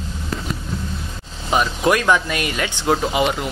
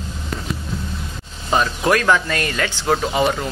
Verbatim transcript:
पर कोई बात नहीं, let's go to our room